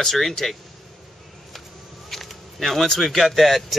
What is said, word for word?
intake. Now once we've got that